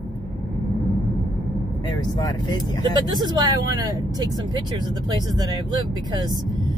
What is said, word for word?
There was a lot of fizzy. But this is why I want to take some pictures of the places that I've lived, because